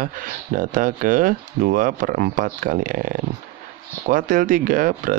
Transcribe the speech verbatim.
data ke dua per empat kali N. Kuartil tiga berarti